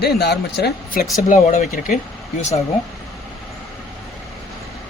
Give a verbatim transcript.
இந்த ஆர்மேச்சரை ஃப்ளெக்சிபிளாக ஓட வைக்கிறதுக்கு யூஸ் ஆகும்.